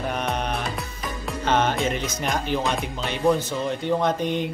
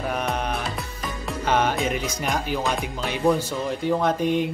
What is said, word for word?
para uh, i-release nga yung ating mga ibon. So ito yung ating